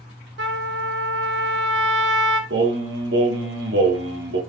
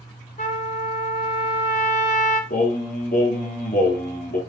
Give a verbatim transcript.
Bom, bom, bom, bom.